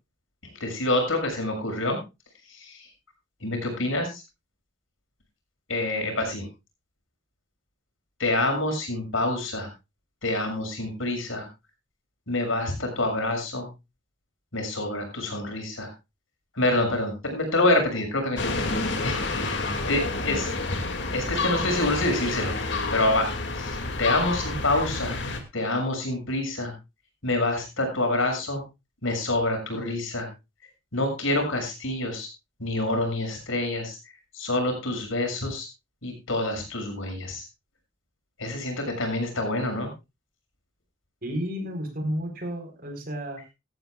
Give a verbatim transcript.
decir otro que se me ocurrió. Dime qué opinas. Eh, así. Te amo sin pausa, te amo sin prisa. Me basta tu abrazo, me sobra tu sonrisa. Perdón, perdón, te, te lo voy a repetir, creo que me equivoqué. Es, es que este no estoy seguro si decírselo, pero va. Te amo sin pausa, te amo sin prisa. Me basta tu abrazo, me sobra tu risa. No quiero castillos, ni oro ni estrellas, solo tus besos y todas tus huellas. Ese siento que también está bueno, ¿no? Y me gustó mucho, o sea,